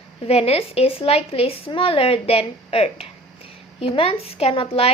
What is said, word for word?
Venus is likely smaller than Earth. Humans cannot live